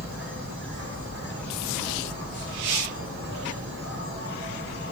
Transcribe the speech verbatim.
(no speech)